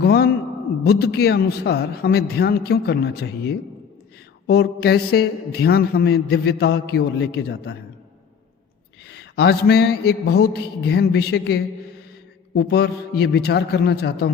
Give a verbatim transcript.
भगवान बुद्ध के अनुसार हमें ध्यान क्यों करना चाहिए और कैसे ध्यान हमें दिव्यता की ओर लेके जाता है। आज मैं एक बहुत ही गहन विषय के ऊपर ये विचार करना चाहता हूँ।